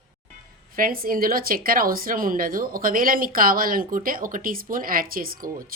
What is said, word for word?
Friends, ఇందులో చక్కెర అవసరం ఉండదు. ఒకవేళ మీకు కావాలనుకుంటే ఒక టీ స్పూన్ యాడ్ చేసుకోవచ్చు.